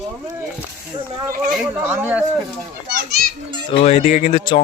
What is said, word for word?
তো এইদিকে কিন্তু